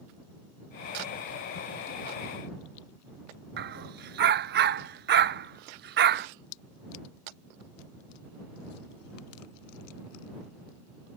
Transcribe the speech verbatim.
(no speech)